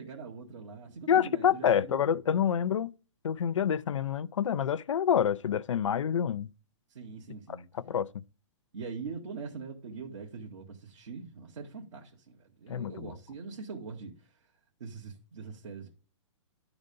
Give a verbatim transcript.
Pegaram a outra lá. Assim eu acho que tá perto. Agora eu não lembro. Eu vi um dia desse também, não lembro quanto é, mas eu acho que é agora. Acho que deve ser maio e junho. Sim, sim, sim. Acho que tá próximo. E aí eu tô nessa, né? Eu peguei o Dexter de novo pra assistir. Uma série fantástica, assim, velho. É eu, muito eu bom. Gosto, assim, eu não sei se eu gosto de, desses, dessas séries